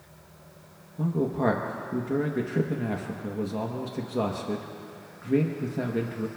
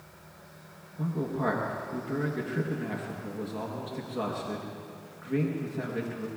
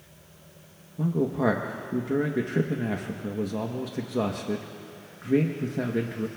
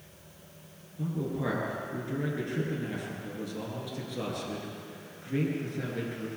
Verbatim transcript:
Mungo Park, who during a trip in Africa was almost exhausted, drank without interruption.